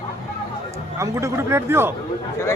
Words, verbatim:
आम गुटे गुटे प्लेट दियो।